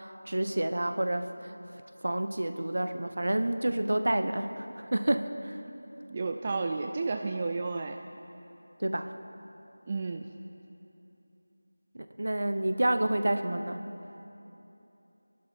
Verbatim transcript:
止血的或者防解毒的什么，反正就是都带着。有道理，这个很有用哎，对吧？嗯。那那你第二个会带什么呢？